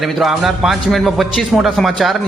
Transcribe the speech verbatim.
મિત્રો આવનાર પાંચ મિનિટમાં પચીસ મોટા સમાચાર